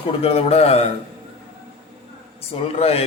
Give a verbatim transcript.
கொடுக்கறத விட சொல்ற